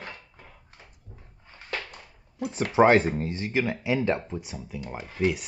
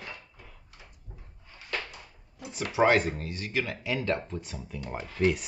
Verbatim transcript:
What's surprising is you're going to end up with something like this.